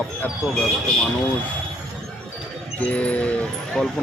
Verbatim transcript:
এত ব্যস্ত মানুষ যে কল্পনা